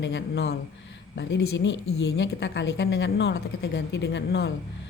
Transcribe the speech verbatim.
dengan nol. Berarti di sini Y-nya kita kalikan dengan nol atau kita ganti dengan nol.